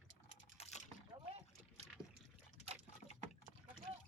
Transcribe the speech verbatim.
Dobre? Dobre?